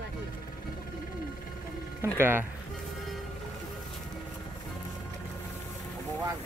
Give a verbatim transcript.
มันก็